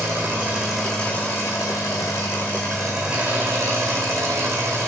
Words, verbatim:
(no speech)